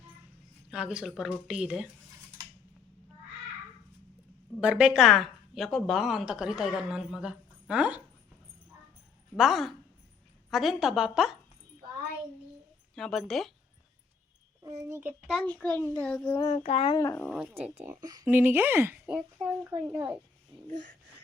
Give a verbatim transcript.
ಹಾಗೆ ಸ್ವಲ್ಪ ರೊಟ್ಟಿ ಇದೆ. ಬರಬೇಕಾ? ಯಾಕೋ ಬಾ ಅಂತ ಕರಿತಾ ಇದ್ದಾನೆ ನನ್ನ ಮಗ. ಹಾಂ ಬಾ. ಅದೆಂತ ಬಾಪ? ಹಾಂ ಬಂದೆ. ನನಗೆ ತಂದ್ಕೊಂಡು ಕಾಲು ನೋಡ್ತಿದ್ದೆ. ನಿನಗೆ